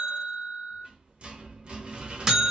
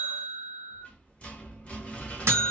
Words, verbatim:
(no speech)